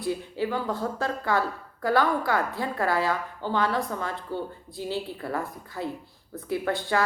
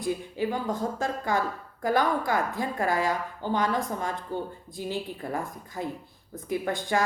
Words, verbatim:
एवं बहत्तर काल कलाओं का अध्ययन कराया और मानव समाज को जीने की कला सिखाई। उसके पश्चात